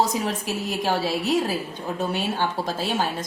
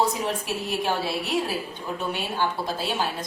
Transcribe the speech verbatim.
cos inverse के लिए क्या हो जाएगी रेंज, और डोमेन आपको पता है माइनस